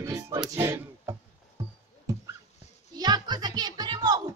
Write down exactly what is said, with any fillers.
відпочинок. Як козаки перемогу